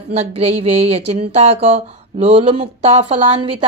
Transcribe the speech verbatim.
रत्नग्रैवेय चिंताक लोलमुक्ता फलान्विता